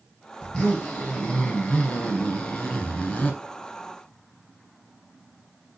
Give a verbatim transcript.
(no speech)